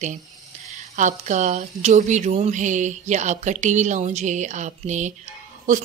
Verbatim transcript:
सकते हैं। आपका जो भी रूम है या आपका टीवी लाउंज है, आपने